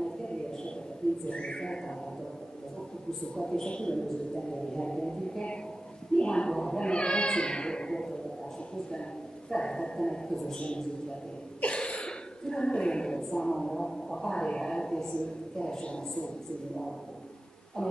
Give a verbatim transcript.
Teljesen négyzetben feltároltak az oktopusokat és a különböző tengeri hergeltőket. Néhányban a remek egyszerűen bortolgatása közben feltettem egy közösen az üzletét. Külön olyan volt számomra a pár éve elkészült Keresem a Szó című alapot.